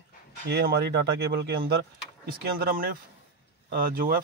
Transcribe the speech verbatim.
ये हमारी data cable के अंदर, इसके अंदर हमने जो है